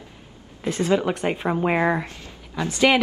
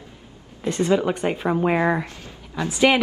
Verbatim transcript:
this is what it looks like from where I'm standing.